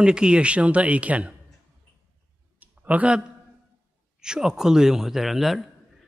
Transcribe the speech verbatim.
on iki yaşında iken. Fakat çok akıllıydı muhteremler.